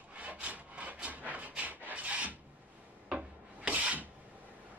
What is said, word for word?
(no speech)